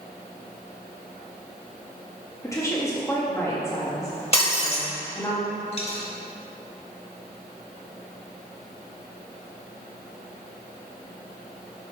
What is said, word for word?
Patricia is quite right, Silas. And I'm...